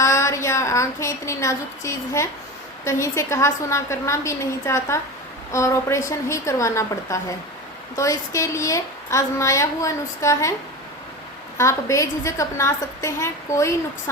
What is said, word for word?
या आंखें इतनी नाजुक चीज़ है, कहीं से कहा सुना करना भी नहीं चाहता और ऑपरेशन ही करवाना पड़ता है। तो इसके लिए आजमाया हुआ नुस्खा है, आप बेझिझक अपना सकते हैं, कोई नुकसान